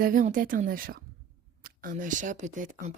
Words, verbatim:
Vous avez en tête un achat. Un achat peut-être important.